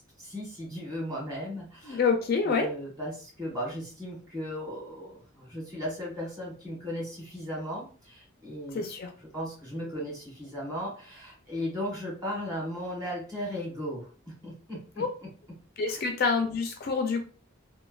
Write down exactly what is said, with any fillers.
Si, si tu veux, moi-même. OK, ouais. Heu, parce que, bah, j'estime que, heu, je suis la seule personne qui me connaisse suffisamment C'est et sûr. je pense que je me connais suffisamment et donc je parle à mon alter ego. Est-ce que tu as un discours du